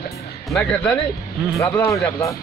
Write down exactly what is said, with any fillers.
मैं करता नहीं, रब दा जपदा।